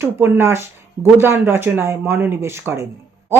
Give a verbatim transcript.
উপন্যাস গোদান রচনায় মনোনিবেশ করেন।